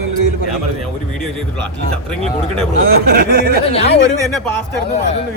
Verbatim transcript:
ഞാൻ പറഞ്ഞു ഞാൻ ഒരു വീഡിയോ ചെയ്തിട്ടുള്ളൂ, അറ്റ്ലീസ്റ്റ് അത്രയെങ്കിലും കൊടുക്കണ്ടേ ബ്രോ. ഞാൻ ഒരു എന്നെ പാസ്റ്റ് ആയിരുന്നു.